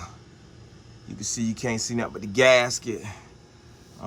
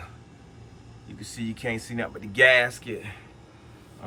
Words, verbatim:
You can see you can't see nothing but the gasket.